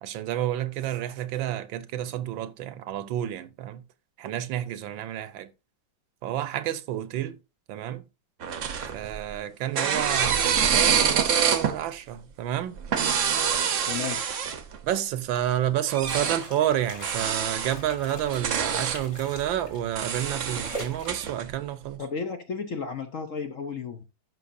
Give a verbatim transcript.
عشان زي ما بقول لك كده الرحله كده جت كده صد ورد يعني على طول يعني فاهم. محناش نحجز ولا نعمل اي حاجه. فهو حجز في اوتيل تمام. آه كان هو فطار والغدا والعشاء تمام. تمام. بس فانا بس هو فده الحوار يعني، فجاب بقى الغدا والعشاء والجو ده وقابلنا في الخيمه بس واكلنا وخلاص. طب ايه الاكتيفيتي اللي عملتها طيب اول يوم؟